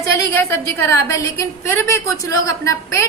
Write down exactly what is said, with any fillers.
चली गए सब्जी खराब है, लेकिन फिर भी कुछ लोग अपना पेट